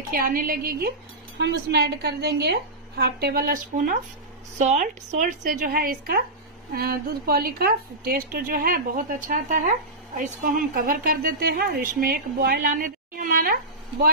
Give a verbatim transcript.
देखिए आने लगेगी। हम उसमें ऐड कर देंगे half table spoon of salt. Salt से जो है इसका दूध पॉली का टेस्ट जो है बहुत अच्छा आता है। और इसको हम कवर कर देते हैं और इसमें एक बॉयल आने देंगे। हमारा